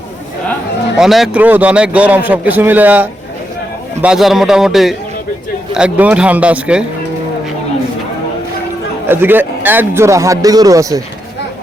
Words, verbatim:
অনেক রোদ, অনেক গরম, সবকিছু মিলে বাজার মোটামুটি একদমই ঠান্ডা আজকে। এদিকে এক জোড়া হাড্ডি গরু আছে।